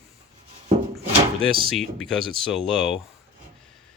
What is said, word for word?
For this seat, because it's so low,